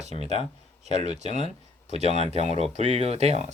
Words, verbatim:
것입니다. 혈루증은 부정한 병으로 분류되어